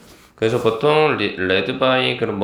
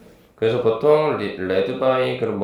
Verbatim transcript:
그래서 보통 레드바이 그런